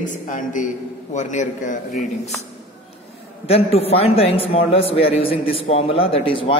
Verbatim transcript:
and the Vernier readings. Then to find the Young's modulus, we are using this formula, that is y